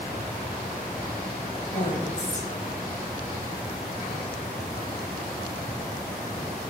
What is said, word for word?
ends.